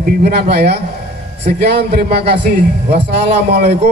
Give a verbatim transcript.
Pimpinan Pak ya. Sekian, terima kasih. Wassalamualaikum.